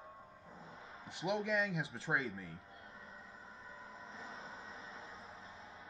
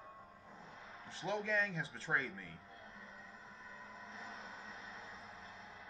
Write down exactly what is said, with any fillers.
The Slow Gang has betrayed me.